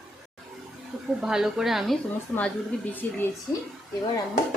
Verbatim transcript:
তো খুব ভালো করে আমি সমস্ত মাছগুলোকে বিছিয়ে দিয়েছি। এবার আমি